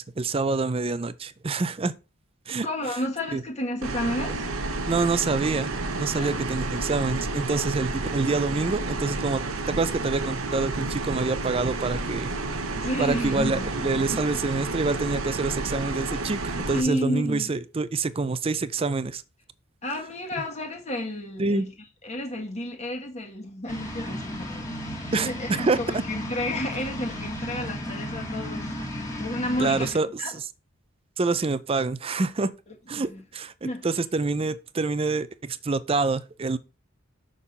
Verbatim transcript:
el sábado a medianoche. ¿Cómo? ¿No sabes Sí. que tenías exámenes? No, no sabía, no sabía que tenía exámenes. Entonces el, el día domingo, entonces como, ¿te acuerdas que te había contado que un chico me había pagado para que, para que igual Sí, le, le salve el semestre? Igual tenía que hacer ese examen de ese chico. Entonces el domingo sí. hice, tu- hice como seis exámenes. Ah, mira, o sea, eres el, el Sí. que- eres el deal, eres el, ay, no quiero decir palabras. Eres como el que entrega, eres el que entrega las tareas a todos. Como una Claro, música que so- so- solo si me pagan. Entonces terminé, terminé explotado.